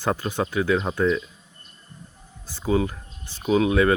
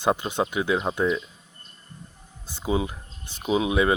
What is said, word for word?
ছাত্রছাত্রীদের হাতে school school level